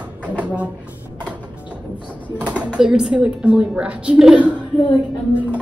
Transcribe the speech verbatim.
like rock toasty. I thought you were saying like Emily Ratchet. No, like Emily.